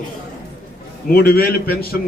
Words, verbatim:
మూడు వేలు పెన్షన్